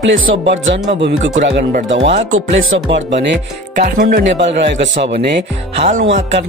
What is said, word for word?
place of birth जन्मभूमिको कुरा गर्नुपर्दा उहाँको प्लेस अफ बर्थ भने काठमाडौँ नेपाल रहेको छ भने हाल उहाँ